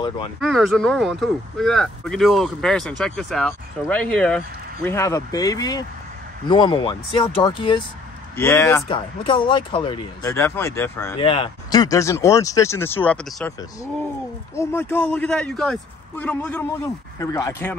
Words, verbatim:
one. Mm, there's a normal one too. Look at that. We can do a little comparison. Check this out. So right here, we have a baby normal one. See how dark he is? Yeah. Look at this guy. Look how light colored he is. They're definitely different. Yeah. Dude, there's an orange fish in the sewer up at the surface. Oh, oh my God, look at that, you guys. Look at him, look at him, look at him. Here we go. I can't